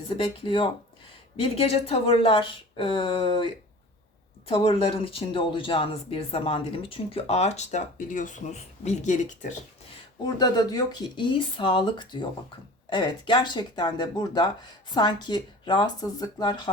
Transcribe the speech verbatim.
sizi bekliyor. Bilgece tavırlar, e, tavırların içinde olacağınız bir zaman dilimi. Çünkü ağaç da biliyorsunuz bilgeliktir. Burada da diyor ki iyi sağlık diyor bakın. Evet, gerçekten de burada sanki rahatsızlıklar,